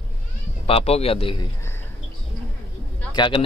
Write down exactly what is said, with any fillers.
पापा क्या देख रही, क्या करने